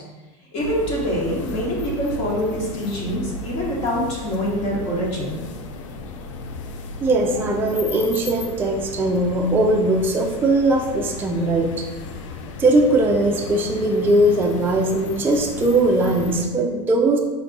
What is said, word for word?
Even today, many people follow these teachings even without knowing their origin. Yes, our ancient texts and our old books are full of wisdom, right? Tirukkural especially gives advice in just two lines, but those